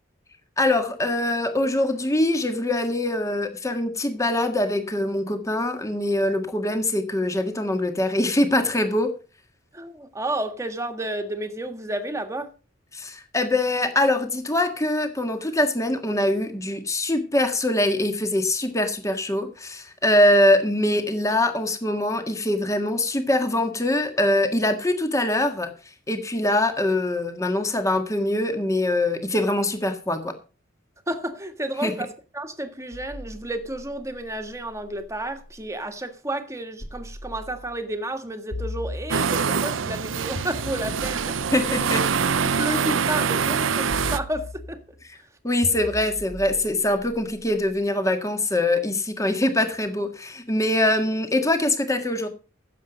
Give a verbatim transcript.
Alors, euh, aujourd'hui, j'ai voulu aller euh, faire une petite balade avec euh, mon copain, mais euh, le problème, c'est que j'habite en Angleterre et il fait pas très beau. Oh, quel genre de, de météo vous avez là-bas? Eh ben, alors, dis-toi que pendant toute la semaine, on a eu du super soleil et il faisait super, super chaud. Euh, mais là, en ce moment, il fait vraiment super venteux. Euh, il a plu tout à l'heure. Et puis là, euh, maintenant, ça va un peu mieux, mais euh, il fait vraiment super froid, quoi. C'est drôle parce que quand j'étais plus jeune, je voulais toujours déménager en Angleterre. Puis à chaque fois que, je- comme je commençais à faire les démarches, je me disais toujours, hé, je sais pas si la météo vaut la peine. Pleut tout le temps, c'est qu'est-ce qui se passe? Oui, c'est vrai, c'est vrai. C'est c'est un peu compliqué de venir en vacances euh, ici quand il fait pas très beau. Mais euh, et toi, qu'est-ce que t'as fait aujourd'hui?